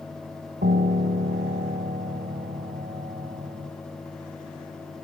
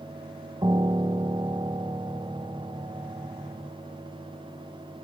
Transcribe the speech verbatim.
(no speech)